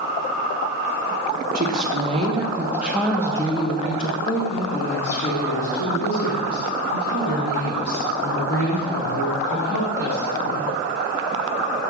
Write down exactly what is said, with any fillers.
She explained that the child dream looking to hold people like strangers and visitors, and other things, and bring them and help them.